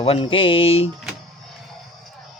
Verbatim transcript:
one K.